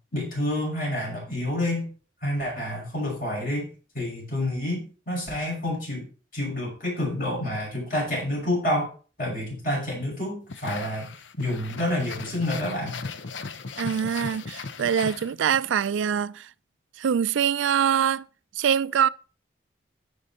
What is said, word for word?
bị thương hay là nó yếu đi, hay là không được khỏe đi, thì tôi nghĩ nó sẽ không chịu chịu được cái cường độ mà chúng ta chạy nước rút đâu, tại vì chúng ta chạy nước rút phải là dùng rất là nhiều sức nữa đó bạn. À, vậy là chúng ta phải ờ, thường xuyên ờ, xem coi